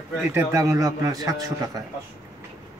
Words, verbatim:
এটার দাম হলো আপনার সাতশো টাকা।